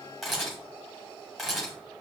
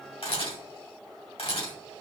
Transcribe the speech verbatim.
(no speech)